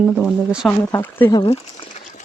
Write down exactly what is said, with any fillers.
তোমাদেরকে সঙ্গে থাকতেই হবে।